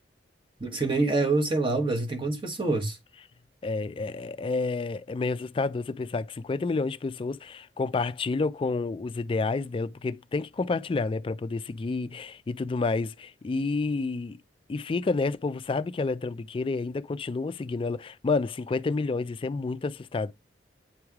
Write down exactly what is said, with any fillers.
Não sei nem, é, eu sei lá, o Brasil tem quantas pessoas? É, é, é é meio assustador você pensar que cinquenta milhões de pessoas compartilham com os ideais dela, porque tem que compartilhar, né, para poder seguir e tudo mais. E, e fica nessa, o povo sabe que ela é trambiqueira e ainda continua seguindo ela. Mano, cinquenta milhões, isso é muito assustador.